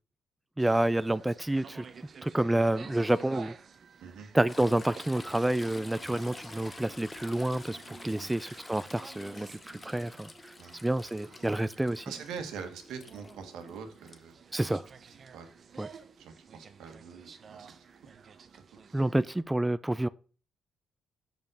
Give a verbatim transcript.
Il y a il y a de l'empathie, tu un truc comme la le Japon où tu arrives dans un parking au travail, heu, naturellement tu te mets aux places les plus loin parce pour que laisser ceux qui sont en retard se mettre le plus près, enfin, c'est bien, c'est il y a le respect Ah, aussi. c'est bien, c'est le respect, tout le monde pense à l'autre, heu, c'est C'est ça, voilà, ouais. des gens qui pensent pas à eux, ils pensent L'empathie pour le pour vivre